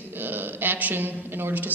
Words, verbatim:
uh, action in order to